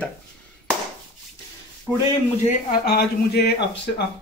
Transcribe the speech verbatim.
today मुझे आज मुझे आपसे आप